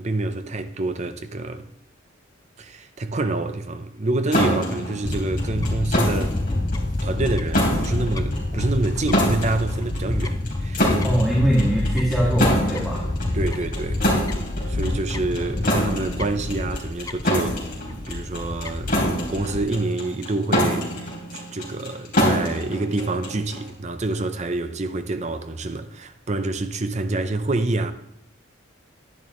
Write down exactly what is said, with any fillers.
并没有说太多的这个太困扰我的地方。如果真的有，可能就是这个跟公司的团队的人不是那么不是那么的近，因为大家都分得比较远。哦，因为你们居家做对吧？对对对，所以就是他们的关系啊怎么样都做，比如说公司一年一度会这个在一个地方聚集，然后这个时候才有机会见到我同事们，不然就是去参加一些会议啊。